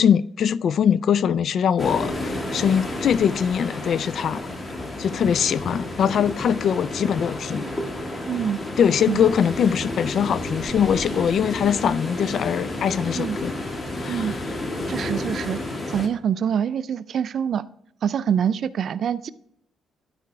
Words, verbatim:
是女就是古风女歌手里面是让我声音最最惊艳的，对，是她，就特别喜欢。然后她的她的歌我基本都有听，嗯，对，有些歌可能并不是本身好听，是因为我喜我因为她的嗓音就是而爱上这首歌。嗯，确实确实，嗓音很重要，因为这是天生的，好像很难去改，但